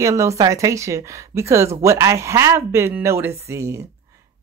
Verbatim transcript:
a little citation, because what I have been noticing